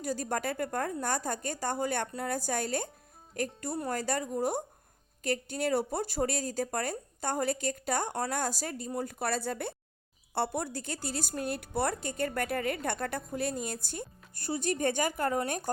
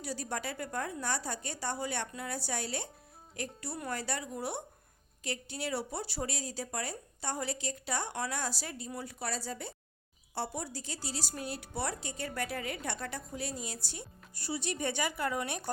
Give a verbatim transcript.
যদি butter paper না থাকে তাহলে আপনারা চাইলে একটু ময়দার গুঁড়ো কেক টিনের ওপর ছড়িয়ে দিতে পারেন, তাহলে কেকটা অনায়াসে ডিমোল্ড করা যাবে। অপর দিকে তিরিশ মিনিট পর কেকের ব্যাটারের ঢাকাটা খুলে নিয়েছি। সুজি ভেজার কারণে